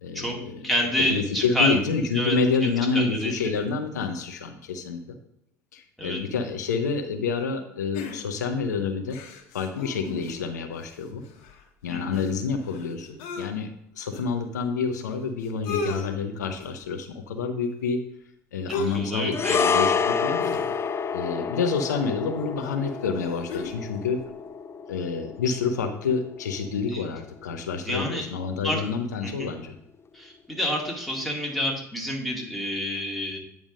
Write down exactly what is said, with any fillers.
Çok kendi eleştirdiği çıkar için üçüncü evet, medyanın kendi dünyanın en çıkarları güçlü için. şeylerinden bir tanesi şu an kesinlikle. Eee, bir Evet. ke şeyde bir ara, eee, sosyal medyada bir de farklı bir şekilde işlemeye başlıyor bu. Hı Yani hı. analizini yapabiliyorsun. Yani satın aldıktan bir yıl sonra ve bir yıl önceki haberleri karşılaştırıyorsun. O kadar büyük bir, eee, Evet, oldu, anlamsal, evet. eee, değişiklik oluyor ki. Eee, bir de sosyal medyada bunu daha net görmeye başlıyorsun. Çünkü, eee, bir sürü farklı çeşitlilik var artık, Yani, karşılaştırabiliyorsun. art Avantajlarından bir tanesi o bence. Bir de artık sosyal medya artık bizim bir, eee